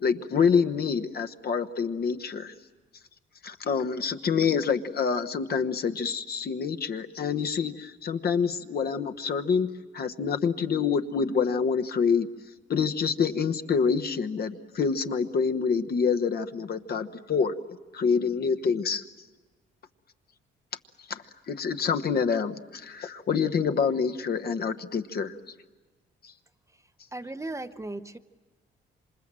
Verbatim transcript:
like really need as part of the nature. Um, so to me, it's like uh, sometimes I just see nature, and you see, sometimes what I'm observing has nothing to do with, with what I want to create, but it's just the inspiration that fills my brain with ideas that I've never thought before, creating new things. It's it's something that um. What do you think about nature and architecture? I really like nature.